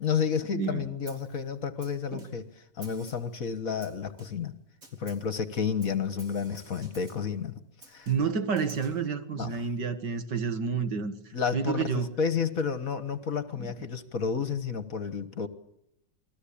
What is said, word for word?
No sé, es que Dime. también, digamos, acá viene otra cosa y es algo que a mí me gusta mucho y es la, la cocina. Y, por ejemplo, sé que India no es un gran exponente de cocina, ¿no? ¿No te parece? A mí me parece que la cocina No. india tiene especias muy interesantes. Las, Yo digo por que las yo, especies, pero no, no por la comida que ellos producen, sino por el producto.